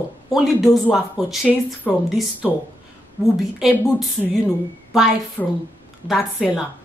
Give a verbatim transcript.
only those who have purchased from this store will be able to, you know, buy from that seller.